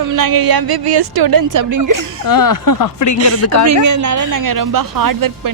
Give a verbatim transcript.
நாங்கள் MBBS students அப்படிங்க அப்படிங்கிறதுக்காகனால நாங்கள் ரொம்ப ஹார்ட் ஒர்க் பண்ணி